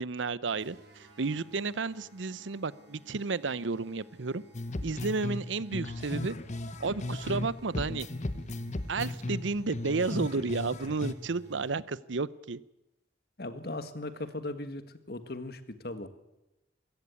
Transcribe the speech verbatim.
filmlerde ayrı. Ve Yüzüklerin Efendisi dizisini bak bitirmeden yorum yapıyorum. İzlememin en büyük sebebi abi kusura bakma da hani elf dediğinde beyaz olur ya. Bunun ırkçılıkla alakası yok ki. Ya bu da aslında kafada bir tık oturmuş bir tabu.